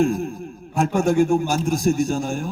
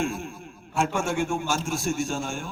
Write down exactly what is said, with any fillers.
발바닥에도 만들었어야 되잖아요.